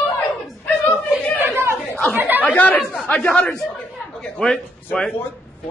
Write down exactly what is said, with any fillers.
I got it! I got it! Okay, okay. Wait, so wait. Fourth,